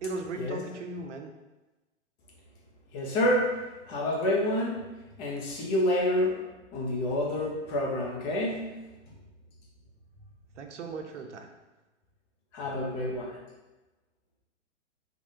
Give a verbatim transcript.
It was great yes. talking to you, man. Yes, sir. Have a great one, and see you later on the other program, okay? Thanks so much for your time. Have a great one.